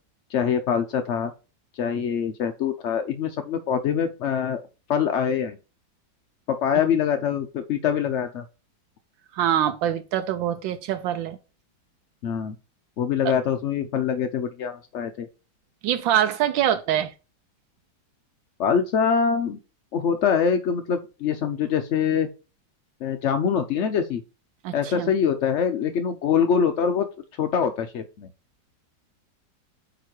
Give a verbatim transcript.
चाहे ये फ़ालसा था, चाहे ये शहतूत था, इनमें सब में पौधे में अ, फल आए हैं। पपाया भी लगा था, पपीता भी लगाया था। हाँ, पपीता तो बहुत ही अच्छा फल है। हाँ, वो भी लगाया था, उसमें भी फल लगे थे, बढ़िया मस्त आए थे। ये फालसा क्या होता है? फ़ालसा होता है एक, मतलब ये समझो जैसे अ, जामुन होती है ना जैसी, ऐसा अच्छा। सही होता है, लेकिन वो गोल गोल होता है और बहुत छोटा होता है शेप में।